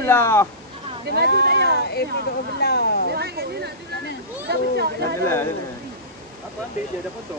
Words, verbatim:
Lah. Dia baju tak ya? Eh, pergi ke belah. Dia main kat sini nak tengok ni. Dah bersiap. Apa ambil dia dah potong?